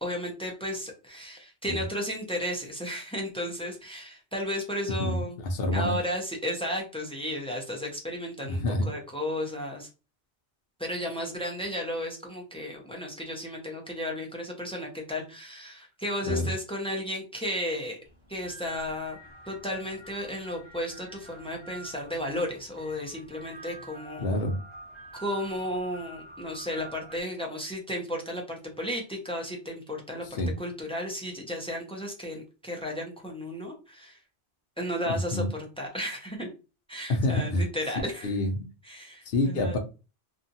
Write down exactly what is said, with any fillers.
obviamente pues tiene otros intereses. Entonces, tal vez por Mm, eso a su hermano. ahora sí, exacto, sí, ya estás experimentando un poco de cosas. Pero ya más grande ya lo ves como que, bueno, es que yo sí me tengo que llevar bien con esa persona. ¿Qué tal que vos Claro. estés con alguien que, que está totalmente en lo opuesto a tu forma de pensar de valores o de simplemente cómo, Claro. cómo, no sé, la parte, digamos, si te importa la parte política o si te importa la parte Sí. cultural, si ya sean cosas que, que rayan con uno, no la vas a Ujú. soportar. O sea, literal. Sí, sí. Sí, que Ajá. apa-